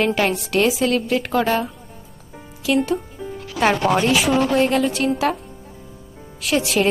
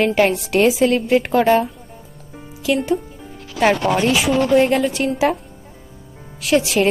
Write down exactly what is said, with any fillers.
Valentine's day celebrate করা। কিন্তু তারপরেই শুরু হয়ে গেল চিন্তা। সে ছেড়ে